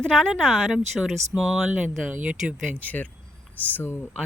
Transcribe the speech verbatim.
அதனால நான் ஆரம்பிச்ச ஒரு ஸ்மால் இந்த யூடியூப் வென்ச்சர். ஸோ